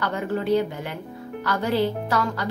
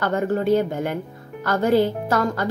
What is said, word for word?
அவர்களுடைய பலன். அவரே தாம்